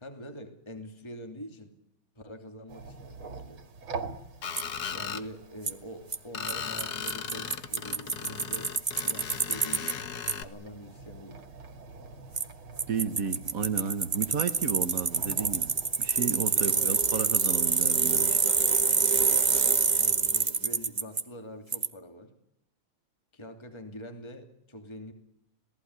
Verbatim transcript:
Hem de endüstriye döndüğü için, para kazanmak için. Yani e, o onların hayatında değil değil. Aynen aynen. Müteahhit gibi onlar da dediğin gibi. Bir şey ortaya koyalım, para kazanalım derdinde. Ve baktılar abi çok para var. Ki hakikaten giren de çok zengin